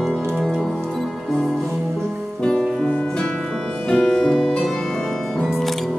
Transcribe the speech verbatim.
(no speech)